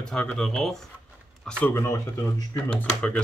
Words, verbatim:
Tage darauf. Ach so, genau, ich hatte noch die Spielmünze vergessen.